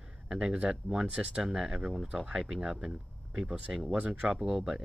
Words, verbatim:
I think it was that one system that everyone was all hyping up and people saying it wasn't droppable, but